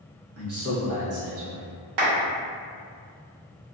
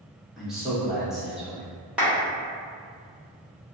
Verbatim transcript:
I'm so glad, Cesar.